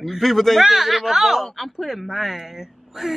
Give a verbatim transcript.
People think you can't get in my phone? I'm putting mine.